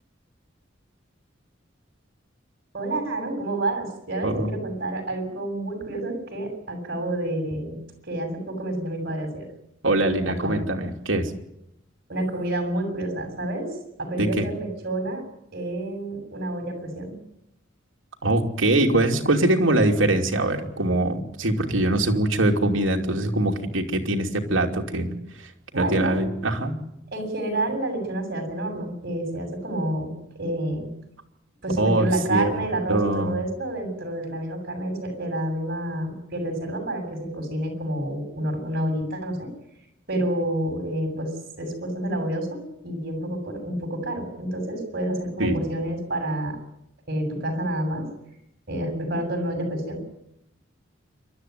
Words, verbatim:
Hola, Naro, ¿cómo vas? Ya ves, te quiero contar algo muy curioso que acabo de, que hace poco me enseñó mi padre a hacer. Hola Lina, coméntame, ¿qué es? Una comida muy curiosa, ¿sabes? Aprendí ¿De a hacer qué? lechona en una olla a presión. Ok, ¿cuál es- cuál sería como la diferencia? A ver, como, sí, porque yo no sé mucho de comida, entonces como que, que, que tiene este plato que, que no Claro, tiene la... claro. le- Ajá, En general, la lechona se hace en horno, eh, se hace como, eh, pues oh, metiendo la carne, el arroz y todo cierto. esto dentro de la misma carne, del cer- de la misma piel del cerdo para que se cocine como un hor- una ollita, no sé. Pero eh, pues es bastante laborioso y un poco, cor- un poco caro. Entonces puedes hacer como Sí. porciones para eh, tu casa nada más, eh, preparando en olla a presión.